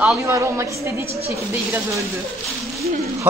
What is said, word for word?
Al yuvar olmak istediği için çekirdeği biraz öldü.